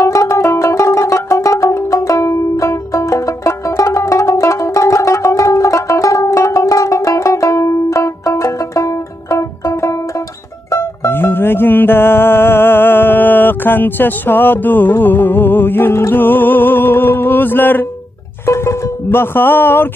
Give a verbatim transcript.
Yüreğimde qancha shodu yulduzlar bahor